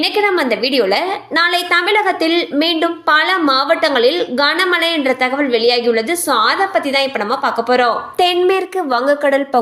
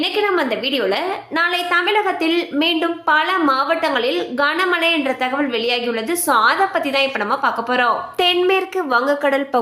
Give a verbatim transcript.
இன்னைக்கு நம்ம இந்த வீடியோல நாளை தமிழகத்தில் மீண்டும் பல மாவட்டங்களில் கனமழை என்ற தகவல் வெளியாகியுள்ளது. ஸோ அதை பத்தி தான் இப்ப நம்ம பார்க்க போறோம். தென்மேற்கு வங்கக்கடல்